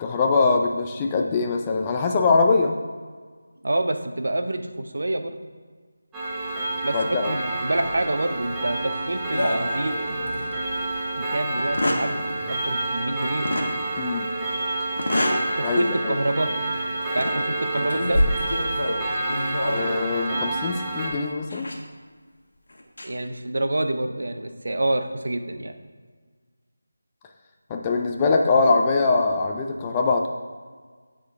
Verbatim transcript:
كهرباء بتمشيك قد ايه مثلا على حسب العربيه. اه بس بتبقى افريج خمسمية برضه. بس بعد كده خد بالك حاجه برضه، انت تفصيلت بقى دي بكام دلوقتي يا معلم؟ مية جنيه. امم ايوه تفصيلة ده حقيقي. الكهرباء، انت عارف تفصيلة الكهرباء بكام؟ آه، ب خمسين ستين جنيه مثلا. يعني مش الدرجه دي برضه يعني، بس هي اه رخيصه جدا يعني. فانت بالنسبه لك اه العربيه عربيه الكهرباء